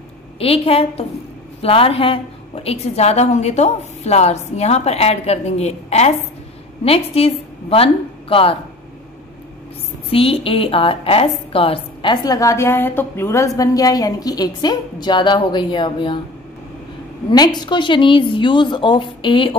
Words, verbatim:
एक है तो फ्लावर है और एक से ज्यादा होंगे तो फ्लावर्स, यहां पर ऐड कर देंगे S. Next is one car, C A R S, cars, S लगा दिया है तो प्लूरल्स बन गया है, यानी कि एक से ज्यादा हो गई है अब यहाँ। Next question is use of A